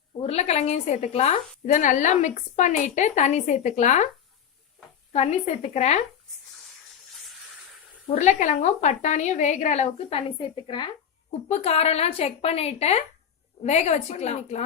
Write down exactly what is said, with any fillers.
உருளைக்கிழங்கையும் சேர்த்துக்கலாம். இதை நல்லா மிக்ஸ் பண்ணிட்டு தண்ணி சேர்த்துக்கலாம். தண்ணி சேர்த்துக்கிறேன். உருளைக்கிழங்கும் பட்டாணியும் வேகிற அளவுக்கு தண்ணி சேர்த்துக்கிறேன். உப்பு காரம் எல்லாம் செக் பண்ணிட்டு வேக வச்சுக்கலாம்.